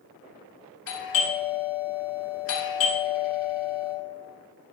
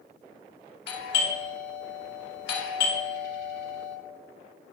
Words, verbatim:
(no speech)